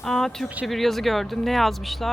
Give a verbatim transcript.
Aa, Türkçe bir yazı gördüm. Ne yazmışlar?